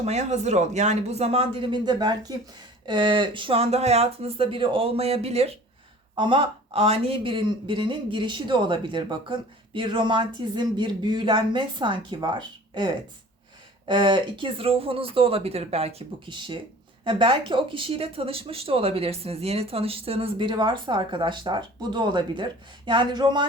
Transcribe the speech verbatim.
yaşamaya hazır ol. Yani bu zaman diliminde belki e, şu anda hayatınızda biri olmayabilir. Ama ani birin, birinin girişi de olabilir bakın. Bir romantizm, bir büyülenme sanki var. Evet. E, ikiz ruhunuz da olabilir belki bu kişi. Yani belki o kişiyle tanışmış da olabilirsiniz. Yeni tanıştığınız biri varsa arkadaşlar bu da olabilir. Yani romantik